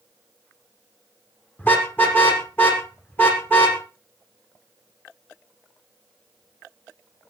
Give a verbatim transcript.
(no speech)